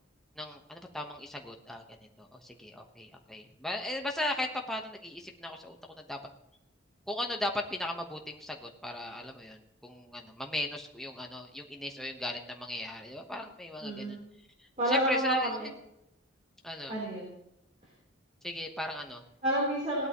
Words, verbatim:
Ng ano ba tamang isagot, ah, ganito. Oh, sige, okey, okey. Ba eh, basta kahit papaano nag-iisip na ako sa utak ko na dapat kung ano dapat pinakamabuting sagot para alam mo 'yun, kung ano, ma-menos ko yung ano, yung inis o yung galit na mangyayari, 'di ba parang may mga gano'n. Mm. Siyempre Parang sa ano ano? ano yun? Sige, parang ano? Parang minsan